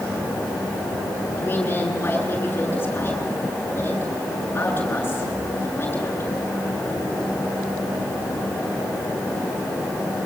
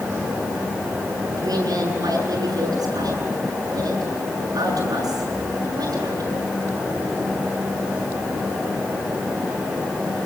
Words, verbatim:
Green man quietly refilled his pipe and bowed to us and lay down.